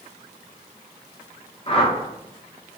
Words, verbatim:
(no speech)